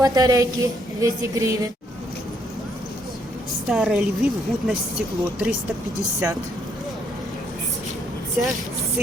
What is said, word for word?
Батарейки двести гривен. Старий Львів, гутне стекло, триста п'ятдесят. Ця